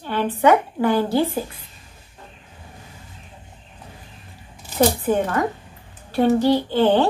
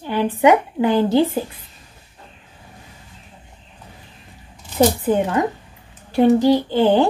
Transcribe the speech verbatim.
Answer ninety-six. Set zero. twenty A